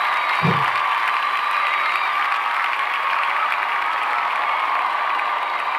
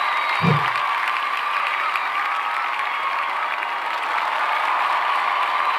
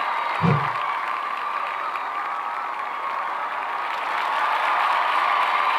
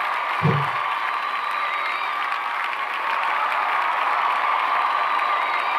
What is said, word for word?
(no speech)